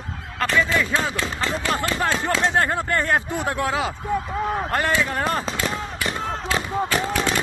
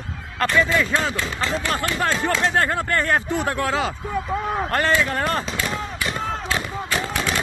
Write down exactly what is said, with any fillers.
Apedrejando. A população invadiu, apedrejando a P R F tudo agora, ó. Olha aí, galera, ó.